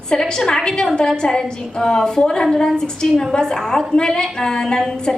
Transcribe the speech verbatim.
Selection ಆಗಿದೆ ಒಂಥರ challenging. Four hundred and sixteen members ಆದಮೇಲೆ ನನ್ನ